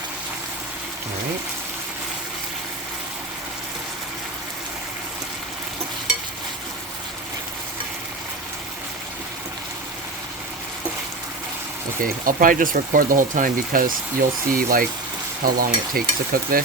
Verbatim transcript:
All right. Okay, I'll probably just record the whole time because you'll see, like, how long it takes to cook this.